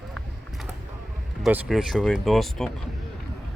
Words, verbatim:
безключовий доступ.